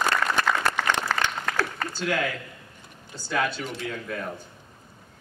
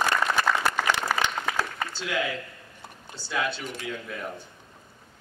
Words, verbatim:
Today, a statue will be unveiled.